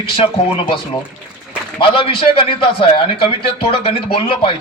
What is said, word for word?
शिक्षक होऊन बसलो. माझा विषय गणिताचा आहे आणि कवितेत थोडं गणित बोललं पाहिजे.